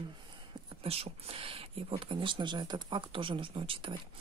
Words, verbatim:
отношу. И вот, конечно же, этот факт тоже нужно учитывать.